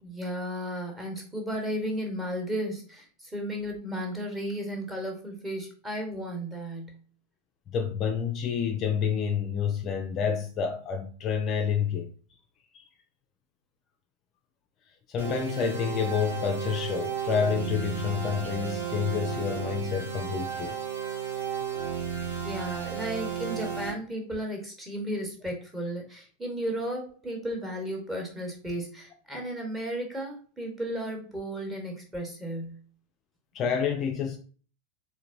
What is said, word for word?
Yeah, and scuba diving in Maldives, swimming with manta rays and colorful fish. I want that. The bungee jumping in New Zealand, that's the adrenaline kick. Sometimes I think about culture shock. Traveling to different countries changes your mindset completely. Yeah, like in Japan, people are extremely respectful. In Europe, people value personal space. And in America, people are bold and expressive. Traveling teaches